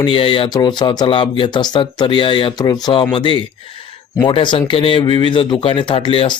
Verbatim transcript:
या यात्रोत्सवाचा लाभ घेत असतात. तर या यात्रोत्सवामध्ये मोठ्या संख्येने विविध दुकाने थाटली असतात.